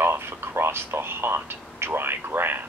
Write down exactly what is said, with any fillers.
off across the hot, dry grass.